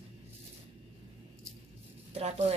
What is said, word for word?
Trato de